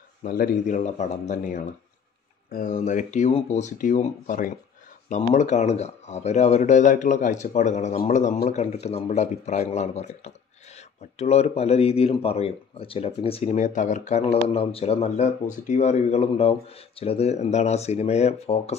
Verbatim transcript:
നല്ല രീതിയിലുള്ള പടം തന്നെയാണ്. നെഗറ്റീവും പോസിറ്റീവും പറയും, നമ്മൾ കാണുക, അവർ അവരുടേതായിട്ടുള്ള കാഴ്ചപ്പാട് കാണുക, നമ്മൾ നമ്മൾ കണ്ടിട്ട് നമ്മുടെ അഭിപ്രായങ്ങളാണ് പറയേണ്ടത്. മറ്റുള്ളവർ പല രീതിയിലും പറയും, ചിലപ്പോൾ ഇനി സിനിമയെ തകർക്കാനുള്ളതുണ്ടാവും, ചില നല്ല പോസിറ്റീവ് അറിവുകളുണ്ടാവും, ചിലത് എന്താണ് ആ സിനിമയെ ഫോക്കസ്